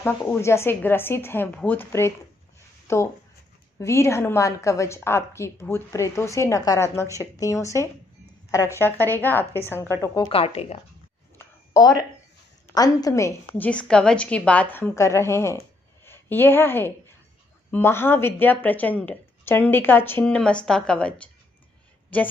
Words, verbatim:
नकारात्मक ऊर्जा से ग्रसित हैं भूत प्रेत, तो वीर हनुमान कवच आपकी भूत प्रेतों से, नकारात्मक शक्तियों से रक्षा करेगा, आपके संकटों को काटेगा। और अंत में जिस कवच की बात हम कर रहे हैं यह है महाविद्या प्रचंड चंडिका छिन्न मस्ता कवच। जैसे